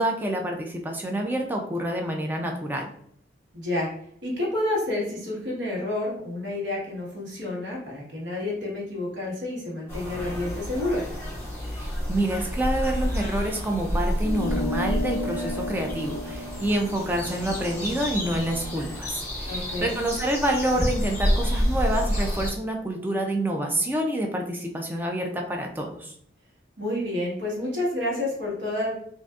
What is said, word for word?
a que la participación abierta ocurra de manera natural. Ya. ¿Y qué puedo hacer si surge un error o una idea que no funciona para que nadie teme equivocarse y se mantenga el ambiente seguro? Mira, es clave ver los errores como parte normal del proceso creativo y enfocarse en lo aprendido y no en las culpas. Ok. Reconocer el valor de intentar cosas nuevas refuerza una cultura de innovación y de participación abierta para todos. Muy bien, pues muchas gracias por toda